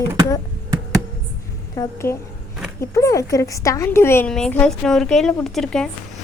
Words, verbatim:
இருக்குது. ஓகே, இப்படி வைக்கிறதுக்கு ஸ்டாண்டு வேணுமே கைஸ். நான் ஒரு கையில் பிடிச்சிருக்கேன்.